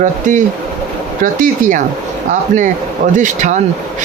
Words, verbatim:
प्रति प्रतीतियाँ आपने अधिष्ठान